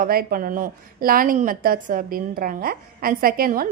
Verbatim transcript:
Avoid பண்ணணும் learning methods அப்படின்றாங்க. And second one